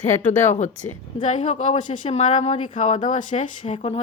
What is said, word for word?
থ্যাটও দেওয়া হচ্ছে। যাই হোক, অবশেষে মারামারি খাওয়া দাওয়া শেষ। এখন